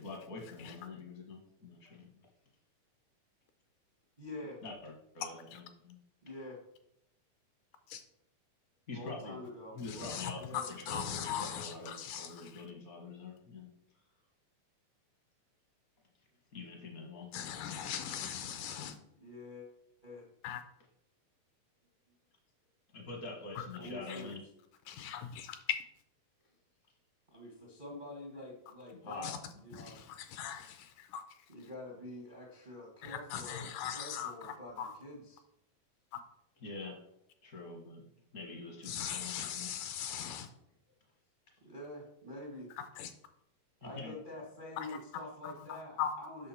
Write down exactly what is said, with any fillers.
Black boyfriend, I remember years ago. I'm not sure. Yeah. Not part of that. Yeah. He's Long probably, he's probably out for sure. Where the building fathers are, yeah. Even if he meant well. Yeah. Yeah. I put that place in the chat. I mean, for somebody like like that, you know, you gotta be extra careful, careful about the kids. Yeah, true, but maybe he was too concerned. Yeah, maybe. I hate that fame and stuff like that. I don't